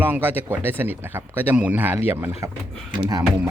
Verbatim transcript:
ร่องก็จะกดได้สนิทนะครับก็จะหมุนหาเหลี่ยมมันครับหมุนหามุม